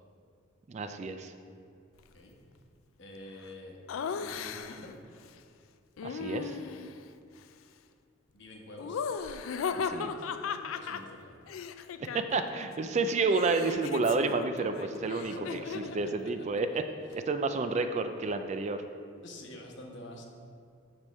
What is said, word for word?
Así es, Ok. Eh, ¿Vive en Ah, edificios? así es, ¿Vive en cuevas? así es. Es un mamífero. ay, cállate. Es sencillo, una vez dices volador y mamífero, pues es el único que existe de ese tipo, ¿eh? Este es más un récord que el anterior. Sí, bastante más.